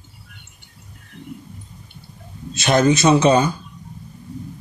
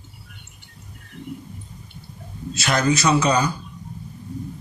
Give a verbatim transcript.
স্বাভাবিক সংখ্যা